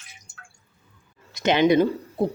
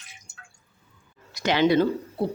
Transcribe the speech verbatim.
స్టాండును cook